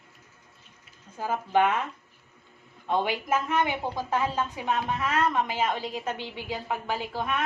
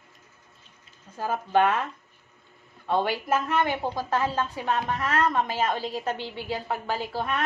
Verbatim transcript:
Masarap ba? Oh, wait lang ha. May pupuntahan lang si mama ha. Mamaya uli kita bibigyan pagbalik ko ha.